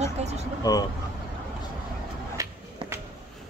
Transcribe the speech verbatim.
어.